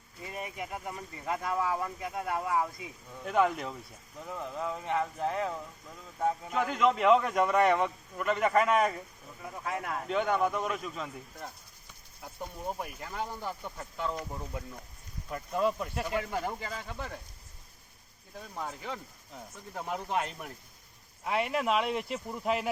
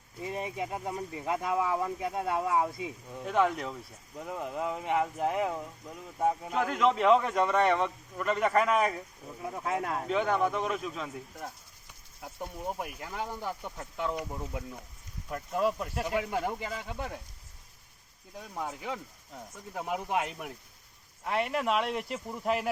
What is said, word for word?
એ કહેતા તમને ભેગા થવા આવવાનું કહેતા હવે આવશે એ તો હાલ દેવો પૈસા બરોબર હવે અમે હાલ જાય બરોબર તાક નથી જો બેહો કે જવરાય હવે રોટલા બીજા ખાઈ ના આવ્યા કે રોટલા તો ખાઈ ના બેહો તા વાતો કરો સુખ શાંતિ આજ તો મૂળો પૈસા ના આવે તો આજ તો ફટકારો બરોબર નો ફટકારો પડશે ખબર મને હું કહેતા ખબર હે કે તમે મારજો ને તો કે તમારું તો આઈ બનશે આ એને નાળે વેચે પૂરું થાય